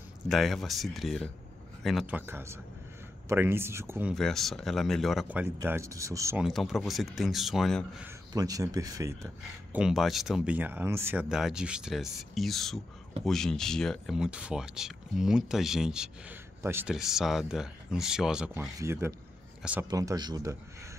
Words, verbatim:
da erva cidreira aí na tua casa. Para início de conversa, ela melhora a qualidade do seu sono. Então, para você que tem insônia, plantinha perfeita. Combate também a ansiedade e o estresse. Isso, hoje em dia, é muito forte. Muita gente está estressada, ansiosa com a vida. Essa planta ajuda